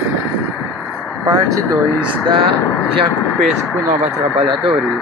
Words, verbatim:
Parte dois da Jacupesco Nova Trabalhadores.